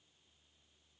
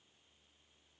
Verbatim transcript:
(no speech)